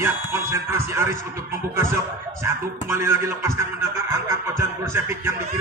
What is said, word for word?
Ya, konsentrasi Aris untuk membuka shot. Satu kembali lagi lepaskan mendatar, angkat Ojan Gulsevik yang dikirim